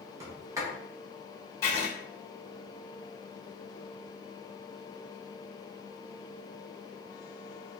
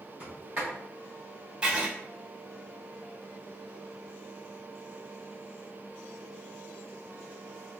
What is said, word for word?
(no speech)